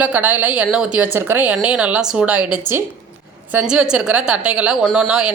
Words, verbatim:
கடாயில் எண்ணெய் ஊற்றி வச்சுருக்கிறேன். எண்ணெயை நல்லா சூடாகிடுச்சு. செஞ்சு வச்சுருக்கிற தட்டைகளை ஒன்று ஒன்றா